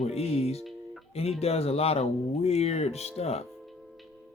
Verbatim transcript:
with ease, and he does a lot of weird stuff.